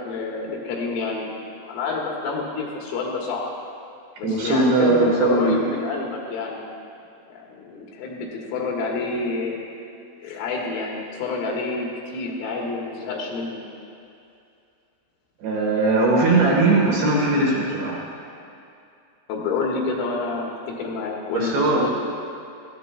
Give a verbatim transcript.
لكريم يعني انا عارف افلامه كتير فالسؤال ده صعب بس يعني من قلبك يعني يعني تحب تتفرج عليه عادي يعني تتفرج عليه كتير عادي ما تزهقش منه. آه هو فيلم قديم بس انا مش فاكر اسمه بصراحه. طب قول لي كده وانا افتكر معاك قول بس لي هو مثلا.